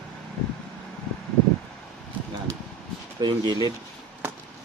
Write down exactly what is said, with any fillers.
Yan. Ito yung gilid.